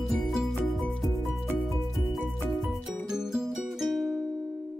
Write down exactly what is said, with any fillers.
(no speech)